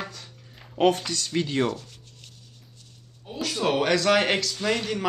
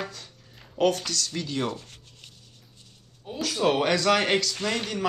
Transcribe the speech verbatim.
of this video. Also, as I explained in my